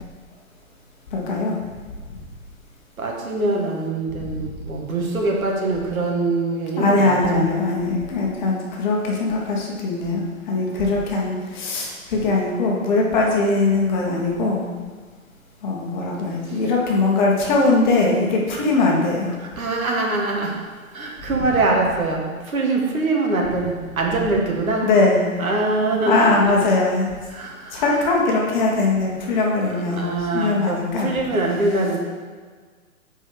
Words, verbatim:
볼까요? 빠지면 아닌데 뭐 물속에 빠지는 그런 게 아니 아니 아니 아니 그러니까 그렇게 생각할 수도 있네요. 아니 그렇게 아니 그게 아니고 물에 빠지는 건 아니고 어 뭐라고 해야지 이렇게 뭔가를 채우는데 이게 풀리면 안 돼요. 아 그 말에 알았어요. 풀리 풀리면 안 되는 안전벨트구나. 네. 아, 아 맞아요. 찰칵 이렇게 해야 되는데 풀려버리면 아, 풀리면 안 된다는.